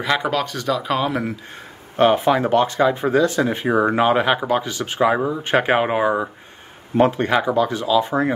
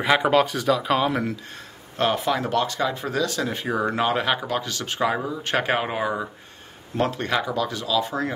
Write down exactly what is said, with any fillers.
hacker boxes dot com and uh, find the box guide for this. And if you're not a HackerBoxes subscriber, check out our monthly HackerBoxes offering.